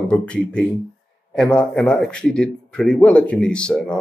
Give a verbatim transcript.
bookkeeping. And I, and I actually did pretty well at UNISA. And I